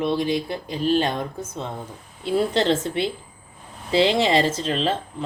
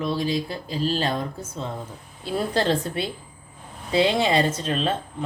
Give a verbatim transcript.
ബ്ലോഗിലേക്ക് എല്ലാവർക്കും സ്വാഗതം. ഇന്നത്തെ റെസിപ്പി തേങ്ങ അരച്ചിട്ടുള്ള